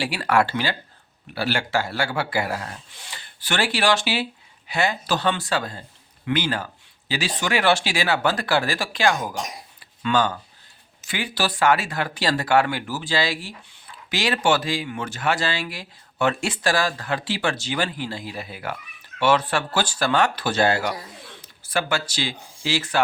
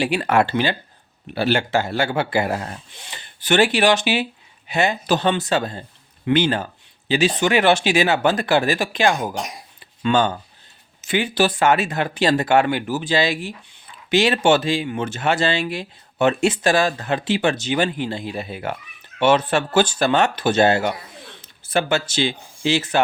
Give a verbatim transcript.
लेकिन आठ मिनट लगता है, लगभग कह रहा है। सूर्य की रोशनी है तो हम सब हैं। मीना, यदि सूर्य रोशनी देना बंद कर दे तो क्या होगा? माँ, फिर तो सारी धरती अंधकार में डूब जाएगी, पेड़ पौधे मुरझा जाएंगे और इस तरह धरती पर जीवन ही नहीं रहेगा और सब कुछ समाप्त हो जाएगा। सब बच्चे एक साथ